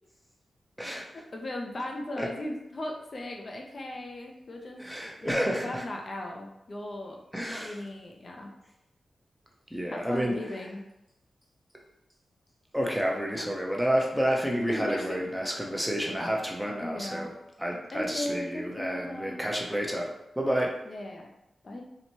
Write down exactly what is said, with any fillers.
A bit of banter. It seems toxic, but okay. You're just you have that L. You're not really yeah. Yeah, That's I mean, leaving. okay, I'm really sorry, but I, but I think we had a very nice conversation. I have to run now, so Yeah. I, I just leave Okay. you and we'll catch up later. Bye bye. Yeah. Bye.